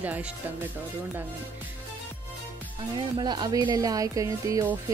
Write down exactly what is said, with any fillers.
ഇഷ്ടം കേട്ടോ, അതുകൊണ്ട് അങ്ങനെ അങ്ങനെ നമ്മൾ അവയിലെല്ലാം ആയിക്കഴിഞ്ഞ് തീ ഓഫ്